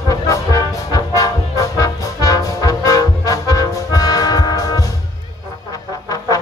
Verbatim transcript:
(no speech)